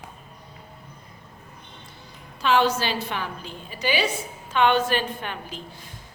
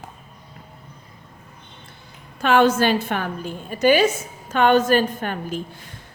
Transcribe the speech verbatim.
thousand family. It is thousand family.